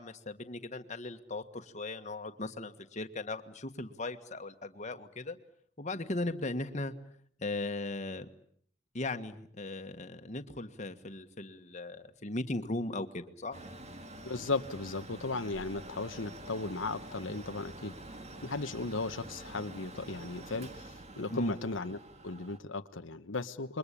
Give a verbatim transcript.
ما يستقبلني كده نقلل التوتر شوية، نقعد مثلًا في الشركة ن نشوف الvibes أو الأجواء وكده، وبعد كده نبدأ إن إحنا آآ يعني آآ ندخل في في ال في ال في الmeeting room أو كده، صح؟ بالضبط، بالضبط. وطبعًا يعني ما تحاولش إنّك تطوّل معاه أكتر، لإن طبعًا أكيد ما حدّش يقول ده هو شخص حابب يط يعني فاهم؟ اللي يكون إمم. معتمد على نَفْسه وindependent أكتر يعني، بس وخ